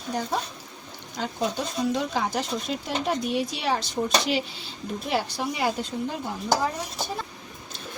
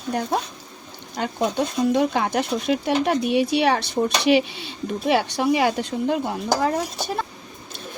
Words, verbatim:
দেখো, আর কত সুন্দর কাঁচা সর্ষের তেলটা দিয়েছি আর সর্ষে দুটো একসঙ্গে এত সুন্দর গন্ধ বার হচ্ছে না।